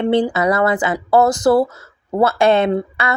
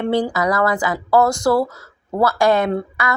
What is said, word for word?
allowance and also um have